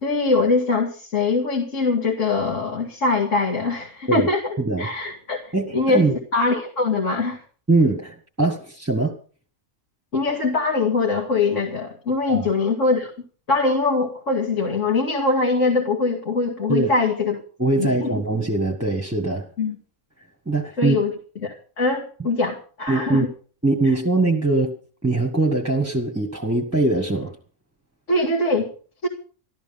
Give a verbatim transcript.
对，我在想谁会记录这个下一代的，对，是的。哎，应该是那你八零后的吧？嗯啊什么？应该是八零后的会那个，因为九零后的八零后或者是九零后、零零后他应该都不会不会不会是在意这个东不会在意这种西。东西的，对，是的。嗯，那你所以我就觉得，啊，你讲。你你你你说那个你和郭德纲是以同一辈的是吗？对对对，